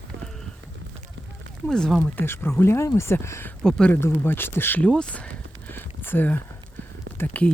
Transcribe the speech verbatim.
Ми з вами теж прогуляємося. Попереду ви бачите шльоз. Це такий